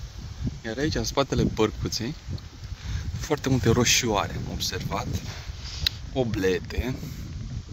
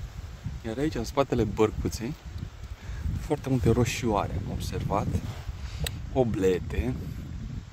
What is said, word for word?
Iar aici, în spatele bărcuței, foarte multe roșioare am observat, oblete,